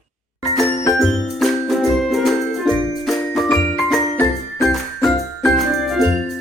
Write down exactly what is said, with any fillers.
(no speech)